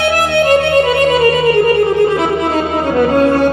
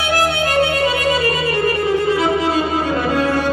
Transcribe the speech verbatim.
(no speech)